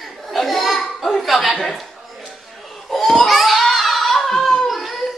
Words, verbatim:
Okay. Oh, he fell backwards. Oh!